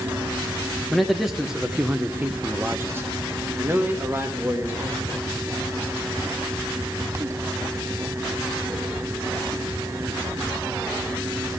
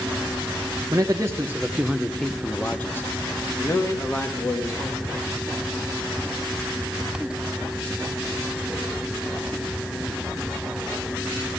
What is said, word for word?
When at the distance of a few hundred feet from the lodge, newly arrived warriors